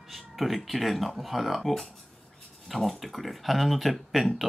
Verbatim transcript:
しっとり綺麗なお肌を保ってくれる。鼻のてっぺんと